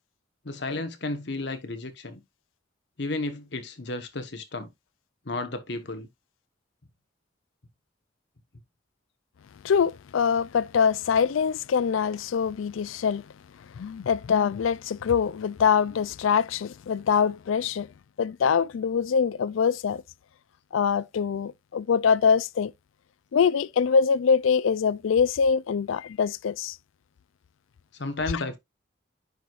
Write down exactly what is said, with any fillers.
The silence can feel like rejection, even if it's just the system, not the people. True, uh, but uh, silence can also be the shield. It uh, lets grow without distraction, without pressure, without losing ourselves uh, to what others think. Maybe invisibility is a blessing and uh, disguise. Sometimes I